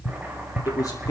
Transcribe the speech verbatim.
It was